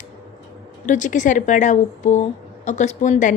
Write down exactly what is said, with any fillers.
రుచికి సరిపడా ఉప్పు, ఒక స్పూన్ ధనియా